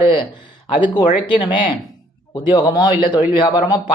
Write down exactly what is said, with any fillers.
அதுக்கு உழைக்கணுமே. உத்தியோகமோ இல்லை தொழில் வியாபாரமோ